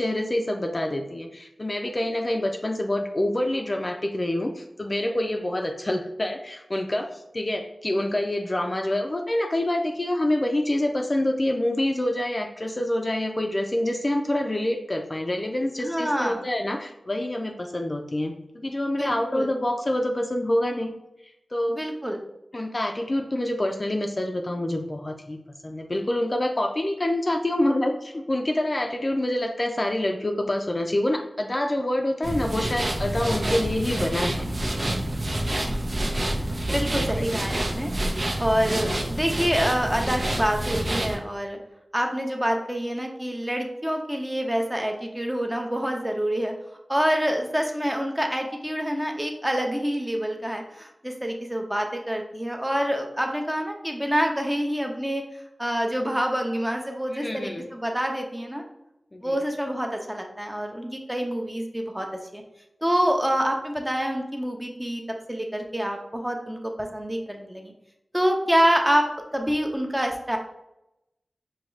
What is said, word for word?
चेहरे से ही सब बता देती हैं। तो मैं भी कहीं न कहीं बचपन से बहुत ओवरली ड्रामेटिक रही हूँ, तो मेरे को ये बहुत अच्छा लगता है उनका, ठीक है? कि उनका ये ड्रामा जो है होता है ना, कई बार देखिएगा हमें वही चीज़ें पसंद होती है, मूवीज़ हो जाए, एक्ट्रेसेस हो जाए या कोई ड्रेसिंग जिससे हम थोड़ा रिलेट कर पाएँ। रेलेवेंस जिस चीज़ से हाँ, होता है ना, वही हमें पसंद होती हैं। क्योंकि जो हमारे आउट ऑफ बिल्कुल, द बॉक्स है वो तो पसंद होगा नहीं। तो बिल्कुल। उनका एटीट्यूड तो मुझे पर्सनली मैं सच बताऊँ मुझे बहुत ही पसंद है। बिल्कुल उनका मैं कॉपी नहीं करना चाहती हूँ मगर उनकी तरह एटीट्यूड मुझे लगता है सारी लड़कियों के पास होना चाहिए। वो ना अदा जो वर्ड होता है ना वो शायद अदा उनके लिए ही बना है। बिल्कुल सही कहा है आपने। और देखिए अ, अदा की बात होती है और आपने जो बात कही है ना कि लड़कियों के लिए वैसा एटीट्यूड होना बहुत ज़रूरी है और सच में उनका एटीट्यूड है ना एक अलग ही लेवल का है, जिस तरीके से वो बातें करती हैं और आपने कहा ना कि बिना कहे ही अपने अ, जो भाव भंगिमा से वो जिस हुँ, तरीके से हुँ। बता देती हैं ना, वो जी। सच में बहुत अच्छा लगता है और उनकी कई मूवीज़ भी बहुत अच्छी हैं। तो अ, आपने बताया उनकी मूवी थी तब से लेकर के आप बहुत उनको पसंद ही करने लगी। तो क्या आप कभी उनका स्टाइल